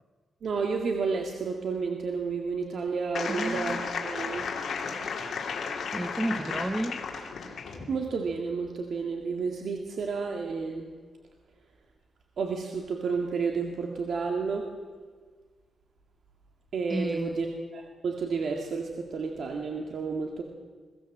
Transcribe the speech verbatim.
No, io vivo all'estero attualmente, non vivo in Italia da E come ti trovi? molto bene, molto bene. Vivo in Svizzera e ho vissuto per un periodo in Portogallo e devo E dire che è molto diverso rispetto all'Italia, mi trovo molto bene.